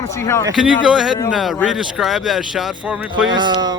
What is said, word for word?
See how Can you go ahead and uh, re-describe that shot for me, please? Uh,